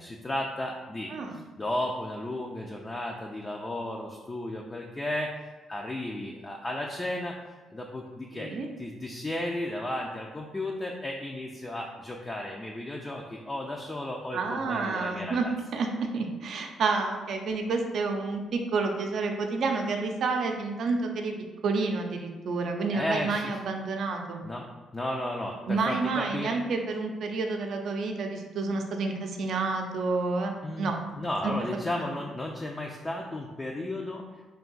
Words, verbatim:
Si tratta di, Ah. dopo una lunga giornata di lavoro, studio, quel che è, arrivi a alla cena, dopodiché Sì. ti ti siedi davanti al computer e inizio a giocare ai miei videogiochi o da solo o in compagnia della Ah, mia ragazza. okay. Ah, okay, quindi questo è un piccolo piacere quotidiano che risale fintanto che eri piccolino addirittura, quindi non l'hai Eh mai sì, sì. abbandonato. No, no, no, no, per Mai, farti mai? capire Neanche per un periodo della tua vita, dici tu: "Sono stato incasinato", eh? Mhmm, No, no, allora sempre fatto diciamo non non c'è mai stato un periodo